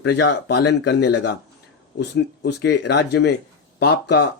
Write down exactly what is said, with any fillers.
प्रजा पालन करने लगा। उस उसके राज्य में पाप का